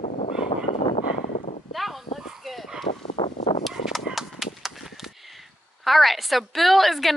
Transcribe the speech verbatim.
That one looks good. All right, so Bill is gonna